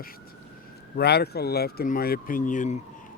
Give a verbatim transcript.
Radical left, in my opinion,